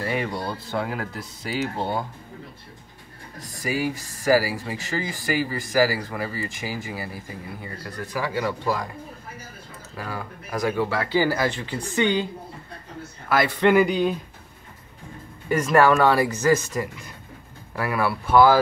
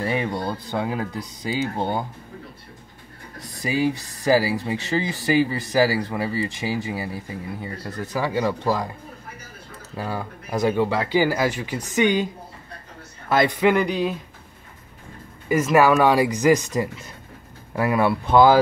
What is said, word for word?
Disabled, so I'm going to disable save settings. Make sure you save your settings whenever you're changing anything in here, because it's not going to apply. Now, as I go back in, as you can see, Eyefinity is now non-existent. And I'm going to unpause.